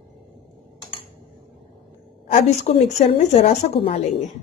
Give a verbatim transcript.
अब इसको मिक्सर में जरा सा घुमा लेंगे।